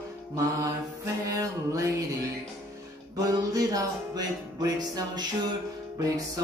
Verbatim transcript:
My fair lady, build it up with bricks, I'm sure, bricks.